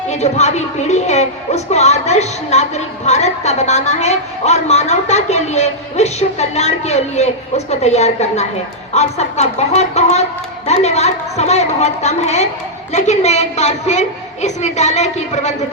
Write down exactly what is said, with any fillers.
ये जो भावी पीढ़ी है उसको आदर्श नागरिक भारत का बनाना है और मानवता के लिए, विश्व कल्याण के लिए उसको तैयार करना है। आप सबका बहुत बहुत धन्यवाद। समय बहुत कम है, लेकिन मैं एक बार फिर इस विद्यालय की प्रबंध